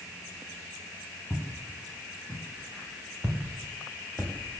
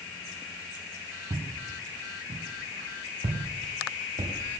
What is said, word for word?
(no speech)